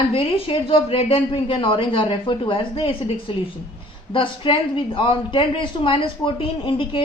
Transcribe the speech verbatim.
And various shades of red and pink and orange are referred to as the acidic solution. The strength with on ten raised to minus fourteen indicates